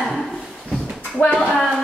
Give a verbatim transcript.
Well, um,